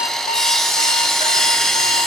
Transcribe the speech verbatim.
(no speech)